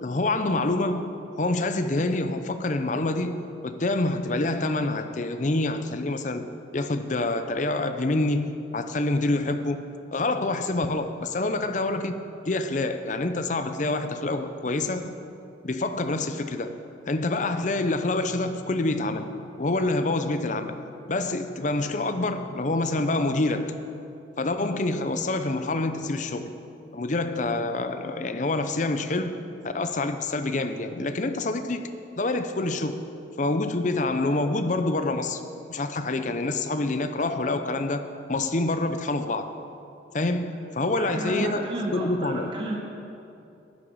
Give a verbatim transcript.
هو عنده معلومة هو مش عايز يديها لي، هو مفكر المعلومة دي قدام هتبقى ليها تمن، هتغنيه، هتخليه مثلا ياخد آه، ترقية قبل مني، هتخلي مديره يحبه. غلط، هو حاسبها غلط. بس انا اقول لك، ارجع اقول لك ايه، دي اخلاق. يعني انت صعب تلاقي واحد اخلاقه كويسه بيفكر بنفس الفكر ده. انت بقى هتلاقي الاخلاق وحشه ده في كل بيئه عمل، وهو اللي هيبوظ بيئه العمل. بس تبقى المشكله اكبر لو هو مثلا بقى مديرك، فده ممكن يخ- يوصلك للمرحله ان انت تسيب الشغل. مديرك تا- يعني هو نفسيا مش حلو، هيأثر عليك بالسلب جامد يعني. لكن انت صديق ليك، ده وارد في كل الشغل، فموجود في بيئه العمل وموجود برضه بره مصر. مش هضحك عليك، يعني الناس اصحابي اللي هناك راحوا لقوا الكلام ده، مصريين بره بيطحنوا في بعض، فاهم؟ فهو اللي هتلاقيه انا هنا في بتكلم كل بيئه عمل. بتكلم